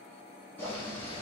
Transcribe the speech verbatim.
(no speech)